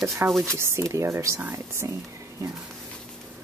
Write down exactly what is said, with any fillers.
Because how would you see the other side? See? Yeah.